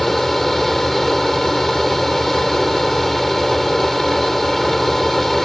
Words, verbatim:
(no speech)